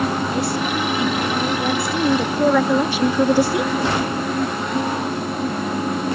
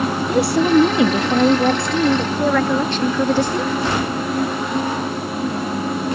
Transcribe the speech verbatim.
Is someone looking to find what's in the clear recollection for the deceased?